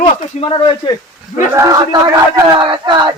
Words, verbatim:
সীমানা রয়েছে।